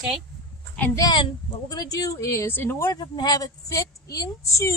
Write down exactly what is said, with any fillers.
Okay? And then what we're going to do is, in order to have it fit into